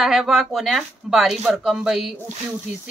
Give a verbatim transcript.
है वह कौन है, बारी बरकम बई उठी उठी सी